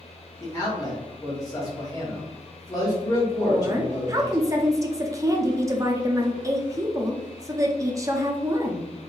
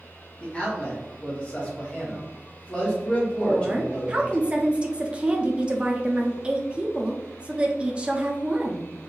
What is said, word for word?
The outlet, or the Susquehanna, flows through a gorge. Or, how can seven sticks of candy be divided among eight people so that each shall have one?